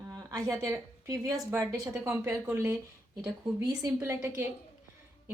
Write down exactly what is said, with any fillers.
আহিয়াতের previous বার্থডের সাথে compare করলে এটা খুবই সিম্পল একটা কেক।